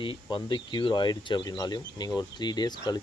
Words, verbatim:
வந்து க்யூர் ஆகிடுச்சு அப்படின்னாலையும் நீங்கள் ஒரு த்ரீ டேஸ் கழிச்சு